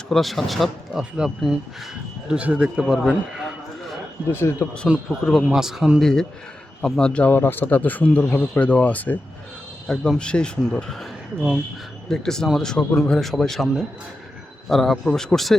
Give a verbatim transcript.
করার সাথে সাথে আসলে আপনি দুই সাইডে দেখতে পারবেন, দুই সাইডে প্রচণ্ড পুকুর এবং মাঝখান দিয়ে আপনার যাওয়ার রাস্তাটা এত সুন্দরভাবে করে দেওয়া আছে, একদম সেই সুন্দর। এবং দেখতেছেন আমাদের সহকর্মী ভাইরা সবাই সামনে তারা প্রবেশ করছে।